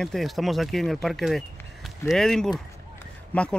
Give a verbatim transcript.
Estamos aquí en el parque de, de Edimburgo, más